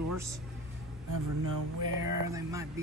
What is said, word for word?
Never know where they might be.